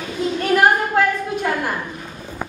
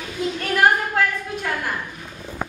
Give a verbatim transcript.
Y no se puede escuchar nada.